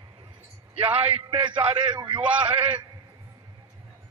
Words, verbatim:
यहाँ इतने सारे युवा हैं,